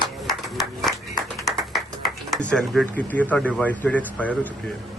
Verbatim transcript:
Celebrate ਕੀਤੀ ਹੈ ਤੁਹਾਡੇ ਵਾਈਫ ਜਿਹੜੇ ਐਕਸਪਾਇਰ ਹੋ ਚੁੱਕੇ ਆ?